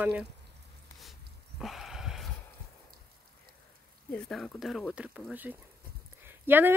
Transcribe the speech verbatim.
Не знаю, куда роутер положить. Я, наверное,